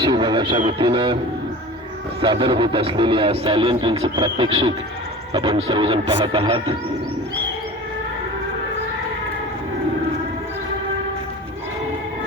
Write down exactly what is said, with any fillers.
विभागाच्या वतीनं सादर होत असलेल्या सायलेंट रीलचं प्रात्यक्षिक आपण सर्वजण पाहत आहात.